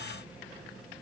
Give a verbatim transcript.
(no speech)